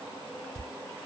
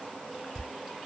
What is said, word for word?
(no speech)